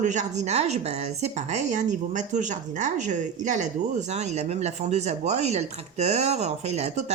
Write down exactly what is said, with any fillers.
Le jardinage, ben, c'est pareil, hein, niveau matos jardinage, euh, il a la dose, hein, il a même la fendeuse à bois, il a le tracteur, enfin il a la totale.